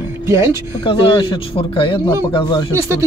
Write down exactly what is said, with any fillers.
pięć. Pokazała się czwórka jedna, no, pokazała się niestety